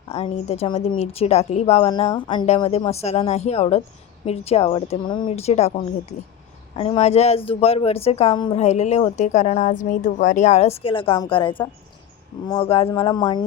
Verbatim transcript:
आणि त्याच्यामध्ये मिरची टाकली. बाबांना अंड्यामध्ये मसाला नाही आवडत, मिरची आवडते, म्हणून मिरची टाकून घेतली. आणि माझे आज दुपारभरचे काम राहिलेले होते, कारण आज मी दुपारी आळस केला काम करायचा. मग आज मला मांडणी